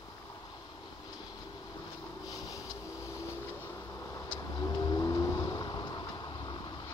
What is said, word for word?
(no speech)